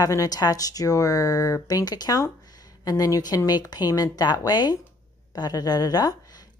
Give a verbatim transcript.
haven't attached your bank account, and then you can make payment that way. Da, da, da, da, da.